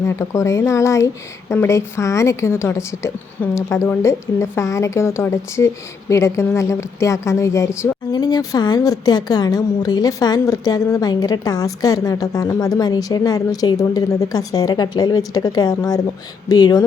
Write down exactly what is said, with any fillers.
കേട്ടോ. കുറേ നാളായി നമ്മുടെ ഫാനൊക്കെ ഒന്ന് തുടച്ചിട്ട്, അപ്പോൾ അതുകൊണ്ട് ഇന്ന് ഫാനൊക്കെ ഒന്ന് തുടച്ച് വീടൊക്കെ ഒന്ന് നല്ല വൃത്തിയാക്കാമെന്ന് വിചാരിച്ചു. അങ്ങനെ ഞാൻ ഫാൻ വൃത്തിയാക്കുകയാണ്. മുറിയിലെ ഫാൻ വൃത്തിയാക്കുന്നത് ഭയങ്കര ടാസ്ക് ആയിരുന്നു കേട്ടോ. കാരണം അത് മനീഷേട്ടനായിരുന്നു ചെയ്തുകൊണ്ടിരുന്നത്. കസേര കട്ടിലയിൽ വെച്ചിട്ടൊക്കെ കയറണമായിരുന്നു, വീഴുമെന്ന്